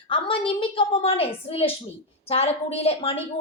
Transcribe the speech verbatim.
അമ്മ നിമ്മിക്കൊപ്പമാണ് ശ്രീലക്ഷ്മി. ചാലക്കുടിയിലെ മണികൂ